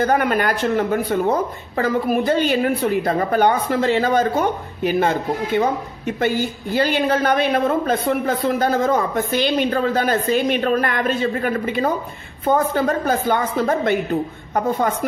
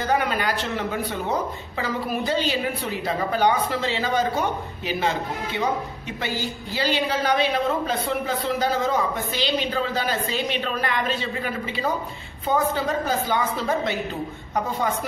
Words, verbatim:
இதான் நம்ம நேச்சுரல் நம்பர்னு சொல்லுவோம். இப்போ நமக்கு முதல் எண்ணுன்னு சொல்லிட்டாங்க. அப்போ லாஸ்ட் நம்பர் என்னவா இருக்கும்? எண்ணா இருக்கும். ஓகேவா? இப்போ இயல் எண்கள்னாவே என்ன வரும்? பிளஸ் ஒன் பிளஸ் ஒன் தானே வரும். அப்போ சேம் இன்டர்வல் தானே. சேம் இன்டர்வல்னா ஆவரேஜ் எப்படி கண்டுபிடிக்கணும்? First number plus last number by two. அப்போ ஃபர்ஸ்ட்